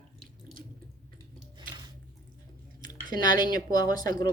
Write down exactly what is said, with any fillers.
Sinali niyo po ako sa group